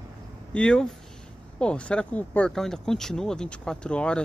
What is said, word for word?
E eu, pô, será que o portão ainda continua vinte e quatro horas